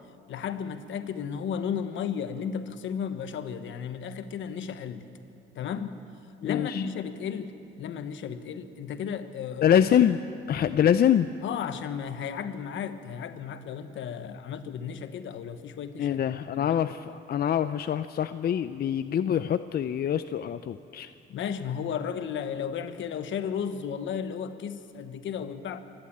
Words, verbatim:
لحد ما تتاكد ان هو لون الميه اللي انت بتغسله فيها ما بيبقاش ابيض، يعني من الاخر كده النشا قلت. تمام. لما ماشي. النشا بتقل لما النشا بتقل انت كده آه، ده لازم ده لازم اه عشان ما هيعجن معاك هيعجن معاك لو انت عملته بالنشا كده، او لو في شويه ايه نشا. ده؟ انا اعرف انا اعرف مش واحد صاحبي بيجيبه يحط يسلق على طول. ماشي، ما هو الراجل لو بيعمل كده، لو شاري رز والله اللي هو الكيس قد كده وبيتباع